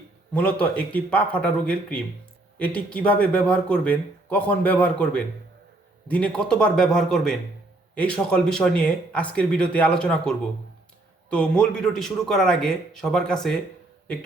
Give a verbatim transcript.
মূলত একটি পা ফাটা রোগের ক্রিম। এটি কিভাবে ব্যবহার করবেন, কখন ব্যবহার করবেন, দিনে কতবার ব্যবহার করবেন, এই সকল বিষয় নিয়ে আজকের ভিডিওতে আলোচনা করব। তো মূল ভিডিওটি শুরু করার আগে সবার কাছে